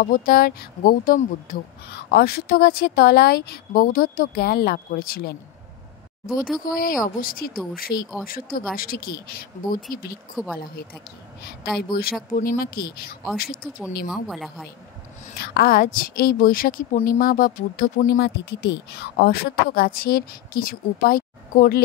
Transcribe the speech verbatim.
অবতার গৌতম বুদ্ধ অশ্বত্থ গাছের তলায় বৌদ্ধত্ব জ্ঞান লাভ করেছিলেন। বোধগয়ায় অবস্থিত সেই অশ্বত্থ গাছটিকে বোধি বৃক্ষ বলা হয়ে থাকে, তাই বৈশাখ পূর্ণিমাকে অশ্বত্থ পূর্ণিমাও বলা হয়। আজ এই বৈশাখী পূর্ণিমা বা বুদ্ধ পূর্ণিমা তিথিতে অশ্বত্থ গাছের কিছু উপায় করলে